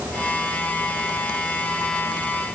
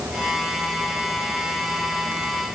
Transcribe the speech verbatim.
(no speech)